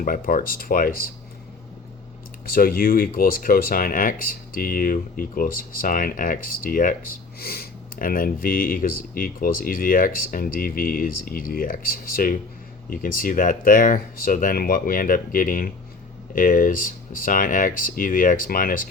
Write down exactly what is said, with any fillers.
by parts twice. So u equals cosine x, du equals sine x dx, and then v equals, equals e to the x, and dv is e to the x. So you can see that there. So then what we end up getting is sine x e to the x minus